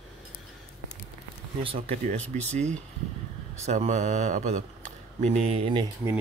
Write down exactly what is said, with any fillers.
Ini soket U S B C sama apa tuh? Mini ini, mini